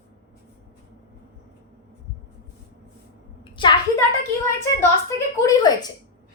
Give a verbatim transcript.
চাহিদাটা কি হয়েছে, দশ থেকে কুড়ি হয়েছে।